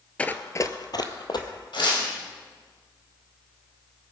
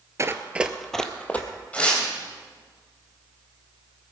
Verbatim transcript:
(no speech)